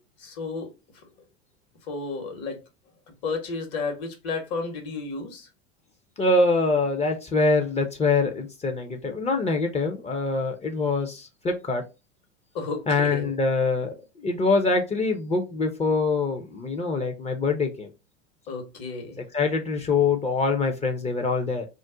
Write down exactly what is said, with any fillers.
So f- for like to purchase that, which platform did you use? Uh, that's where that's where it's the negative. Not negative. Uh, it was Flipkart, Okay. and uh, it was actually booked before you know, like my birthday came. I was Okay. excited to show to all my friends. They were all there.